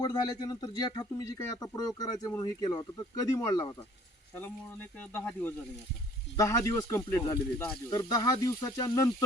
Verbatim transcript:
झाल्याच्या नंतर जेठा तुम्ही जे काही आता प्रयोग करायचे म्हणून हे केला होता, तर कधी मोडला होता? त्याला म्हणून एक दहा दिवस झाले आता. दहा दिवस कंप्लीट झालेले. तर दहा दिवसाच्या नंतर